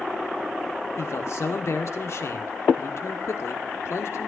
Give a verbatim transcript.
He felt so embarrassed and ashamed that he turned quickly, plunged into